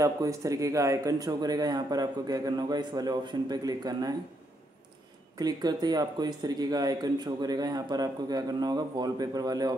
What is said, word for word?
आपको इस तरीके का आइकन शो करेगा। यहाँ पर आपको क्या करना होगा, इस वाले ऑप्शन पे क्लिक करना है। क्लिक करते ही आपको इस तरीके का आइकन शो करेगा। यहाँ पर आपको क्या करना होगा, वॉलपेपर वाले